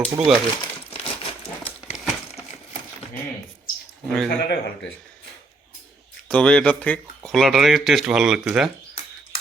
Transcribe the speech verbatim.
কুটুক আছে তবে এটার থেকে খোলাটার টেস্ট ভালো লাগতেছে।